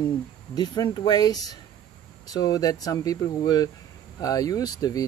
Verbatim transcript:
in different ways, so that some people who will uh, use the video